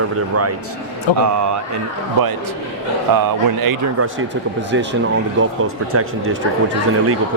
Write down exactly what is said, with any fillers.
conservative rights. Okay. Uh, and but uh, when Adrian Garcia took a position on the Gulf Coast Protection District, which is an illegal